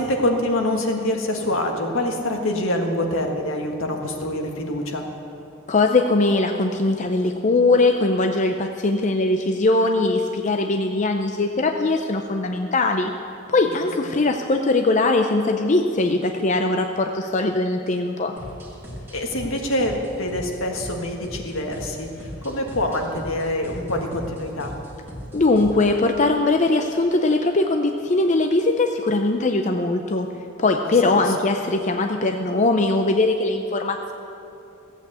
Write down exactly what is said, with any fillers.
paziente continua a non sentirsi a suo agio, quali strategie a lungo termine aiutano a costruire fiducia? Cose come la continuità delle cure, coinvolgere il paziente nelle decisioni e spiegare bene diagnosi e terapie sono fondamentali. Poi anche offrire ascolto regolare senza giudizio aiuta a creare un rapporto solido nel tempo. E se invece vede spesso medici diversi, come può mantenere un po' di continuità? Dunque, portare un breve riassunto delle proprie condizioni e delle visite sicuramente aiuta molto. Poi però anche essere chiamati per nome o vedere che le informazioni